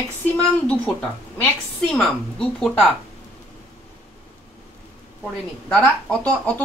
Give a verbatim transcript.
maximum দু ফোঁটা, maximum দু ফোঁটা পড়েনি দাদা, অত অত